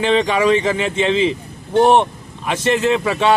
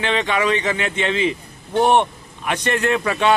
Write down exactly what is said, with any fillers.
कारवाई करण्यात यावी व असे जे प्रकार